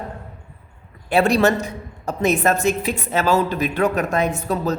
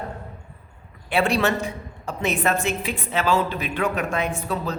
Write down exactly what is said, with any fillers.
every month अपने हिसाब से एक फिक्स अमाउंट विड्रॉ करता है, जिसको हम बोलते